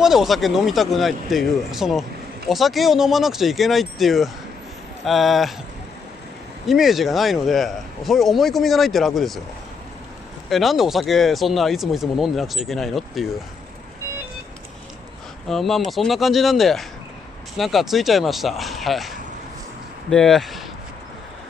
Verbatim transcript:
までお酒飲みたくないっていう、そのお酒を飲まなくちゃいけないっていう、えー、イメージがないので、そういう思い込みがないって楽ですよ。えなんでお酒そんないつもいつも飲んでなくちゃいけないのっていう、あまあまあそんな感じなんで、なんかついちゃいました。はい。で